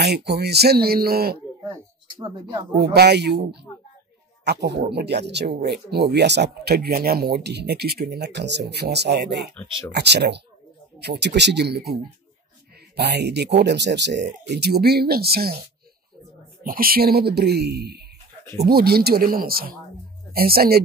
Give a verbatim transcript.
I convinced no o buy you alcohol no dia che we no we asa twaduane amodi na Kristo ni na cancel for side dey achero for tikoshi jimmeku by they call themselves eh enti obi wensa na kosuane mabebre obi odi enti ode no nsa ensa